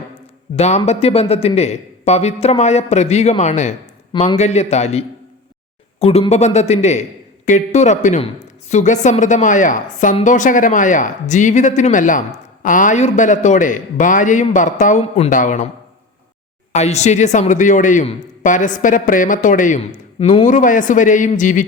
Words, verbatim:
ദാമ്പത്യബന്ധത്തിൻ്റെ പവിത്രമായ പ്രതീകമാണ് മംഗല്യത്താലി. കുടുംബബന്ധത്തിൻ്റെ കെട്ടുറപ്പിനും സുഖസമൃദ്ധമായ സന്തോഷകരമായ ജീവിതത്തിനുമെല്ലാം ആയുർബലത്തോടെ ഭാര്യയും ഭർത്താവും ഉണ്ടാവണം. ഐശ്വര്യ സമൃദ്ധിയോടെയും പരസ്പര പ്രേമത്തോടെയും നൂറു വയസ്സുവരെയും ജീവിക്കും